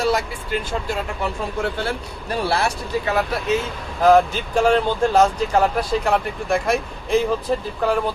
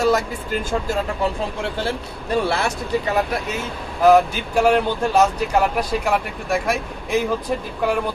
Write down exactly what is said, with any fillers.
লাগবে স্ক্রিনশট দিয়ে অর্ডারটা কনফার্ম করে ফেলেন। দেন লাস্ট যে কালারটা, এই ডিপ কালারের মধ্যে লাস্ট যে কালারটা, সেই কালারটা একটু দেখাই। এই হচ্ছে ডিপ কালারের মধ্যে